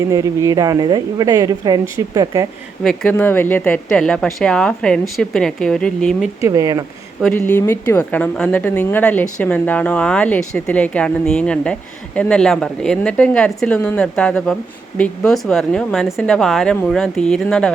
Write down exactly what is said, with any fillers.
ഒരു വീടാണിത്. ഇവിടെ ഒരു ഫ്രണ്ട്ഷിപ്പൊക്കെ വെക്കുന്നത് വലിയ തെറ്റല്ല, പക്ഷേ ആ ഫ്രണ്ട്ഷിപ്പിനൊക്കെ ഒരു ലിമിറ്റ് വേണം, ഒരു ലിമിറ്റ് വെക്കണം. എന്നിട്ട് നിങ്ങളുടെ ലക്ഷ്യം എന്താണോ ആ ലക്ഷ്യത്തിലേക്കാണ് നീങ്ങണ്ടേ എന്നെല്ലാം പറഞ്ഞു. എന്നിട്ടും കരച്ചിലൊന്നും നിർത്താത്തപ്പം ബിഗ് ബോസ് പറഞ്ഞു മനസ്സിൻ്റെ ഭാരം മുഴുവൻ തീരുന്നിട